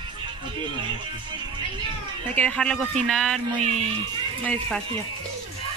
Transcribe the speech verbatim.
Hay que dejarlo cocinar muy, muy despacio.